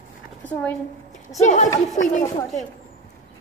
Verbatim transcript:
For some reason. So yeah, how do you free me too?